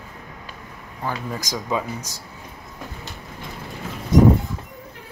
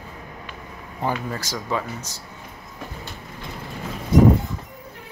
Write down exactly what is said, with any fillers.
Odd mix of buttons.